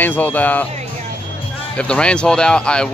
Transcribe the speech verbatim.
Rains hold out. If the rains hold out, I